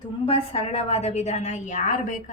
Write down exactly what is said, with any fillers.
ತುಂಬ ಸರಳವಾದ ವಿಧಾನ, ಯಾರು ಬೇಕಾದ್ರೂ